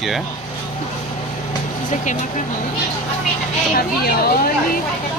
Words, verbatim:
que é? Isso aqui é macarrão, ravioli.